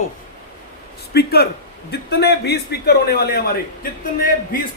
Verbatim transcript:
speaker, जितने भी speaker होने वाले हैं हमारे, जितने भी